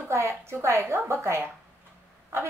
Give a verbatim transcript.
चुकाया चुकाएगा बकाया। अब